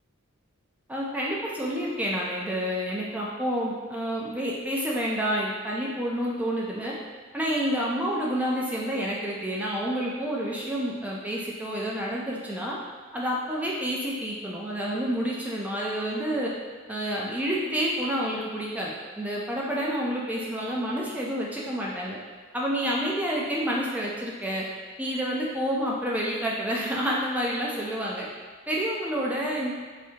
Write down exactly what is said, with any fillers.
அ கண்டிப்பா சொல்லியிருக்கேன் நானு. இது எனக்கு அப்போ அ வே பேச வேண்டாம். தள்ளி போடணும்னு தோணுதுன்னு. ஆனா எங்க அம்மாவோட குணாதிசயம் தான் எனக்கு இருக்கு. ஏன்னா அவங்களுக்கும் ஒரு விஷயம் அ பேசிட்டோ, ஏதோ நடந்துருச்சுன்னா, அத அப்பவே பேசி தீர்க்கணும். அத வந்து முடிச்சிடணும். அது வந்து அ இழுத்தே போனா அவங்களுக்கு பிடிக்காது. இந்த படபடன்னு அவங்களும் பேசிருவாங்க. மனசுல எதுவும் வச்சுக்க மாட்டாங்க. அப்ப நீ அமைதியா இருக்கேன்னு மனசுல வச்சிருக்க. நீ இத வந்து கோவமா அப்புறம் வெளிக்காட்டுவ. அந்த மாரிலாம் சொல்லுவாங்க. பெரியவங்களோட